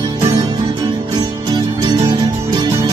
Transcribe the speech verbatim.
(no speech)